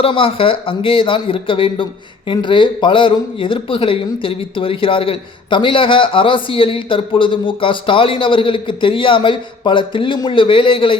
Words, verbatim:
பத்திரமாக அங்கேதான் இருக்க வேண்டும் என்று பலரும் எதிர்ப்புகளையும் தெரிவித்து வருகிறார்கள். தமிழக அரசியலில் தற்பொழுது மு க ஸ்டாலின் அவர்களுக்கு தெரியாமல் பல தில்லுமுள்ளு வேலைகளை